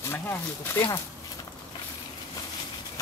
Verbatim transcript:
máy ha, nhiều cục tiếp ha.